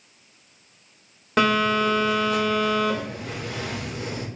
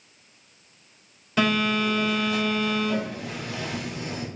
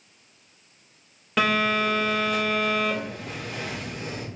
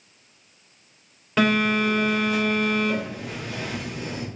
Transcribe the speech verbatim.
(no speech)